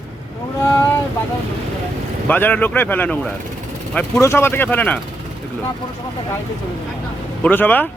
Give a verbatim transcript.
বাজারের লোকরাই ফেলে নোংরা? পুরসভা থেকে ফেলে না? পুরসভা